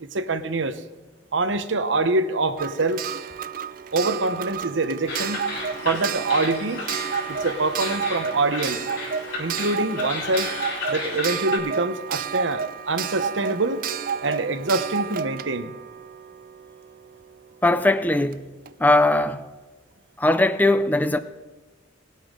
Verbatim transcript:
It's a continuous, honest audit of the self. Overconfidence is a rejection for that audity. It's a performance from audience, including oneself, that eventually becomes usta- unsustainable and exhausting to maintain. Perfectly uh, alternative that is a